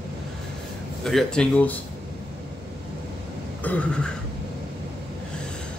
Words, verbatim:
I got tingles.